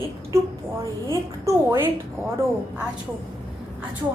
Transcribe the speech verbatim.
একটু পরে, একটু ওয়েট করো। আছো আছো